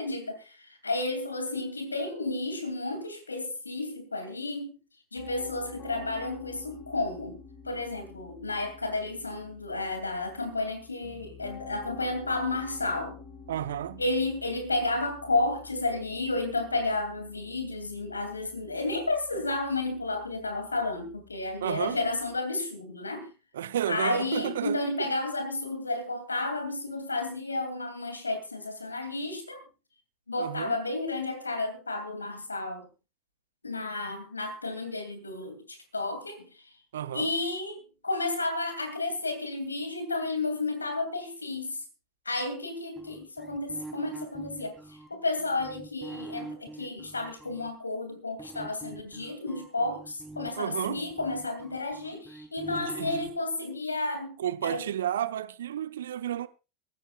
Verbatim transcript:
acredita? Aí ele falou assim que tem um nicho muito específico ali de pessoas que trabalham com isso como? Por exemplo, na época da eleição do, é, da campanha que é, da campanha do Paulo Marçal. Uhum. Ele, ele pegava cortes ali, ou então pegava vídeos, e às vezes ele nem precisava manipular o que ele estava falando, porque era uhum. a geração do absurdo, né? Aí, então ele pegava os absurdos, ele cortava o absurdo, fazia uma manchete sensacionalista, botava uhum. bem grande a cara do Pablo Marçal na, na thumb ali do TikTok uhum. e começava a crescer aquele vídeo, então ele movimentava perfis. Aí o que que, que isso acontecia? Como é que isso acontecia? O pessoal ali que, é, que estava de comum acordo com o que estava sendo dito nos cortes, começava uhum. a seguir, começava a interagir, então assim ele conseguia... Compartilhava é, aquilo e que ele ia virando